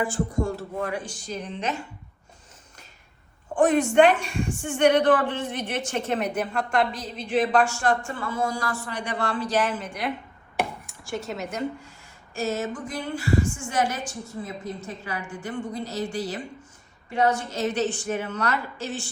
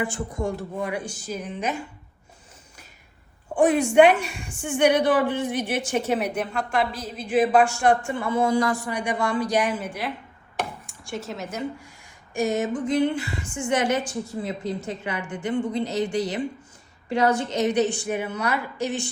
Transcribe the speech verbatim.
Çok oldu bu ara iş yerinde. O yüzden sizlere doğru dürüst video çekemedim. Hatta bir videoya başlattım ama ondan sonra devamı gelmedi. Çekemedim. Ee, bugün sizlerle çekim yapayım tekrar dedim. Bugün evdeyim. Birazcık evde işlerim var. Ev işi